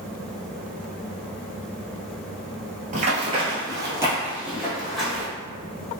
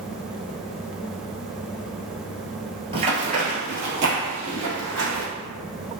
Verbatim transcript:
(no speech)